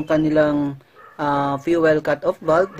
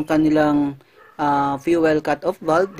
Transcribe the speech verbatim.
kanilang uh, fuel cut-off valve.